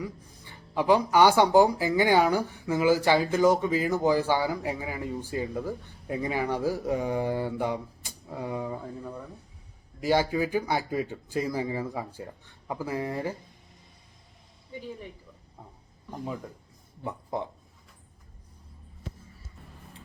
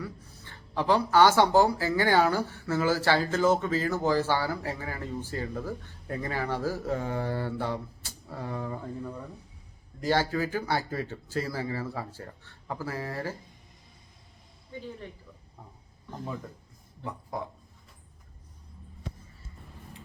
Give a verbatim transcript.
അപ്പം ആ സംഭവം എങ്ങനെയാണ് നിങ്ങൾ ചൈൽഡ് ലോക്ക് വീണ് പോയ സാധനം എങ്ങനെയാണ് യൂസ് ചെയ്യേണ്ടത്, എങ്ങനെയാണ് അത് എന്താ എങ്ങനെ പറയുന്നത് ഡീആക്ടിവേറ്റും ആക്ടിവേറ്റും ചെയ്യുന്നത് എങ്ങനെയാണെന്ന് കാണിച്ചു തരാം. അപ്പം നേരെ ആ അങ്ങോട്ട്